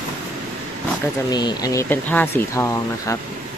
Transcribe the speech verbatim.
ก็จะมีอันนี้เป็นผ้าสีทองนะครับ